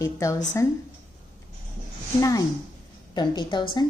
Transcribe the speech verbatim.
eight thousand nine, twenty thousand